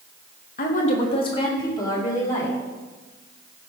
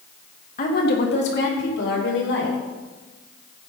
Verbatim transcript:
I wonder what those grand people are really like.